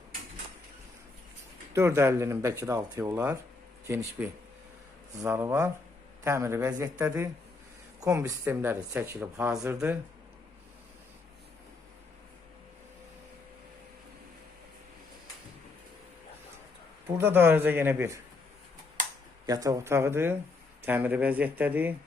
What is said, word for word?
dörd əlilinin bəlkə də altı olar. Geniş bir zalı var. Təmiri vəziyyətdədir. Kombi sistemləri çəkilib hazırdır. Burada da ayrıca yine bir yatak otağıdır. Təmiri vəziyyətdədir.